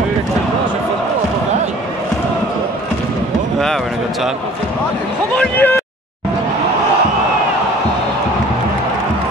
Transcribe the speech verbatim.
Yeah, we're in a good time. Come on, you!